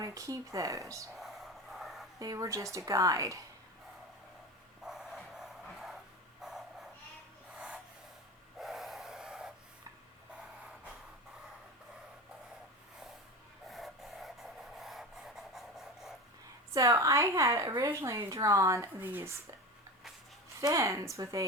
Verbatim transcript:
I want to keep those. They were just a guide. So I had originally drawn these fins with a